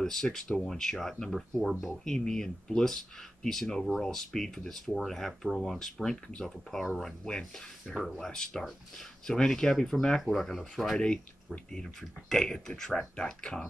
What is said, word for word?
the six to one shot. Number four, Bohemian Bliss. Decent overall speed for this four and a half furlong sprint. Comes off a power run win in her last start. So handicapping for Mac, we're talking on a Friday. Rate them for day at the track dot com.